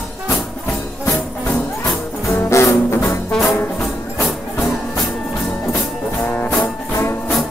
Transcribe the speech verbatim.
(no speech)